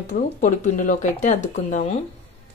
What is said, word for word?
ఇప్పుడు పొడి పిండిలోకి అయితే అద్దుకుందాము.